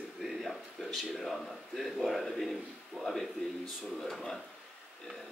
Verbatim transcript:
yaptıkları şeyleri anlattı. Bu arada benim bu ABEP'le ilgili sorularıma